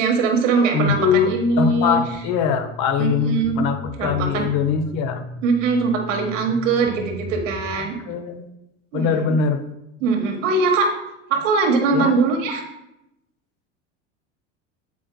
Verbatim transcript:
yang serem-serem kayak penampakan ini. Tempat, iya, paling mm-hmm. menakutkan di Indonesia. Mm-hmm, tempat paling angker gitu-gitu kan. Benar-benar. Mm-hmm. Oh iya Kak, aku lanjut nonton ya. dulu ya.